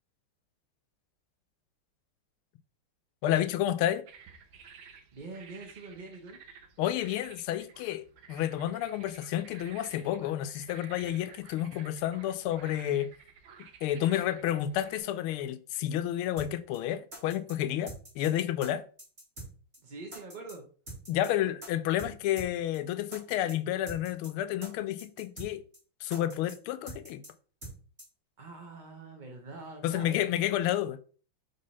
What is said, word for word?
Hola, bicho, ¿cómo estáis? Bien, bien, súper bien. ¿Y tú? Oye, bien, ¿sabéis que retomando una conversación que tuvimos hace poco, no sé si te acordáis ayer que estuvimos conversando sobre, eh, tú me re- preguntaste sobre el- si yo tuviera cualquier poder, ¿cuál escogería? Y yo te dije el polar. Sí, sí, me acuerdo. Ya, pero el, el problema es que tú te fuiste a limpiar la arena de tus gatos y nunca me dijiste qué superpoder tú escogerías. Ah, verdad. Entonces me quedé, me quedé con la duda.